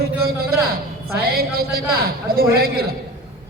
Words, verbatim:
ಸಾಯಂಕಾಲ ತನಕ ಅದು ಹೊಳೆಗಿಲ್ಲ.